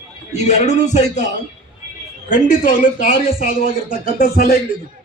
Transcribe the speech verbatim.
ಇವೆರಡೂ ಸಹಿತ ಖಂಡಿತವಾಗ್ಲೂ ಕಾರ್ಯ ಸಾಧವಾಗಿರ್ತಕ್ಕಂಥ ಸಲಹೆಗಳಿದೆ.